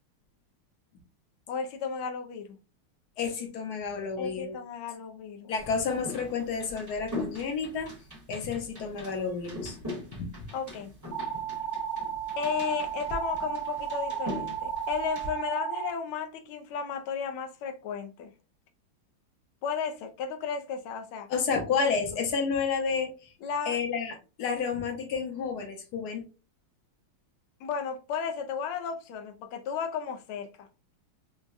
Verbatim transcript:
O el citomegalovirus. El citomegalovirus. El citomegalovirus. La causa más frecuente de sordera congénita es el citomegalovirus. Ok. Eh, estamos como un poquito diferente. La enfermedad reumática inflamatoria más frecuente. Puede ser. ¿Qué tú crees que sea? O sea, O sea, ¿cuál es? Esa no era de la, eh, la, la reumática en jóvenes, joven. bueno, puede ser. Te voy a dar dos opciones porque tú vas como cerca.